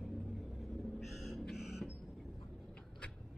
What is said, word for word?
(no speech)